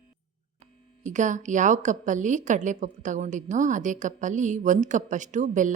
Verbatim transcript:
ಈಗ ಯಾವ ಕಪ್ಪಲ್ಲಿ ಕಡಲೆಪಪ್ಪು ತಗೊಂಡಿದ್ನೋ ಅದೇ ಕಪ್ಪಲ್ಲಿ ಒಂದು ಕಪ್ಪಷ್ಟು ಬೆಲ್ಲ